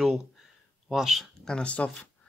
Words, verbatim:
what kind of stuff